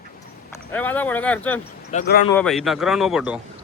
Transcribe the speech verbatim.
ए माझा पडकार चल नगराणू बाई नगराणू पटो